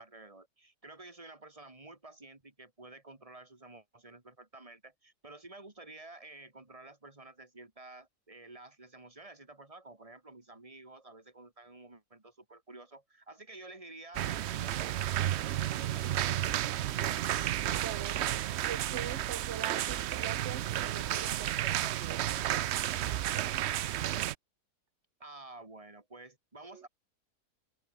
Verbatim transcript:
alrededor. Creo que yo soy una persona muy paciente y que puede controlar sus emociones perfectamente, pero sí me gustaría eh, controlar las personas de ciertas, eh, las, las emociones de ciertas personas, como por ejemplo mis amigos, a veces cuando están en un momento súper furioso. Así que yo elegiría... Ah, bueno, pues vamos a...